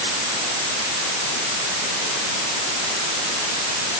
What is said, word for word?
(no speech)